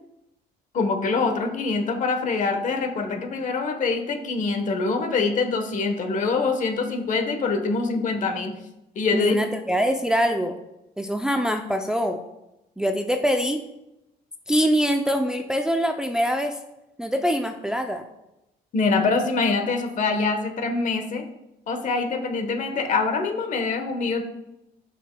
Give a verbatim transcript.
Como que los otros quinientos para fregarte, recuerda que primero me pediste quinientos, luego me pediste doscientos, luego doscientos cincuenta y por último cincuenta mil. Y yo te Lina, dije, te voy a decir algo. Eso jamás pasó. Yo a ti te pedí quinientos mil pesos la primera vez. No te pedí más plata. nena, pero si imagínate, eso fue allá hace tres meses. O sea, independientemente, ahora mismo me debes un millón.